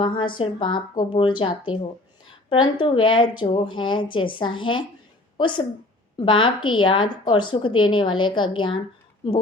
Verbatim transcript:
वहाँ सिर्फ बाप को भूल जाते हो, परंतु वह जो है जैसा है उस बाप की याद और सुख देने वाले का ज्ञान